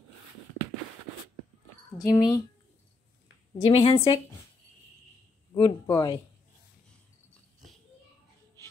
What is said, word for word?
Jimmy. Jimmy handshake. Good boy.